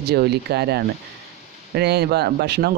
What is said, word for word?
ജോലിക്കാരാണ്. പിന്നെ ഭക്ഷണം